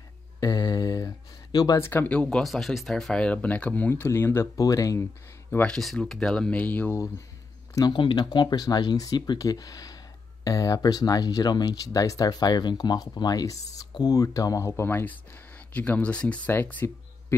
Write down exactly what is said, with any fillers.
É... Eu basicamente, eu gosto, acho a Starfire a boneca muito linda, porém, eu acho esse look dela meio... não combina com a personagem em si, porque é, a personagem geralmente da Starfire vem com uma roupa mais curta, uma roupa mais, digamos assim, sexy,